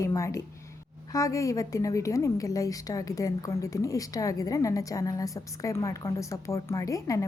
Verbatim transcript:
ಮಾಡಿ. ಹಾಗೆ ಇವತ್ತಿನ ವಿಡಿಯೋ ನಿಮಗೆಲ್ಲ ಇಷ್ಟ ಆಗಿದೆ ಅಂದ್ಕೊಂಡಿದ್ದೀನಿ. ಇಷ್ಟ ಆಗಿದರೆ ನನ್ನ ಚಾನಲ್ನ ಸಬ್ಸ್ಕ್ರೈಬ್ ಮಾಡಿಕೊಂಡು ಸಪೋರ್ಟ್ ಮಾಡಿ. ನನ್ನ